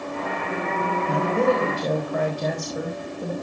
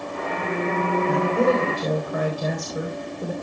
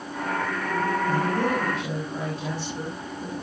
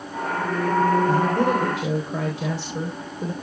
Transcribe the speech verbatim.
"I'll get it," Joe cried Jasper, with a